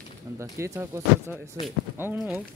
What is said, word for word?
अन्त के छ कसो छ यसो आउनु हौ